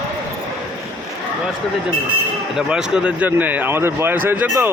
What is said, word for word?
বয়স্কদের জন্য, এটা বয়স্কদের জন্যে। আমাদের বয়স হয়েছে তো।